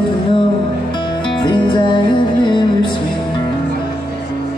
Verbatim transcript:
You know things I have never seen.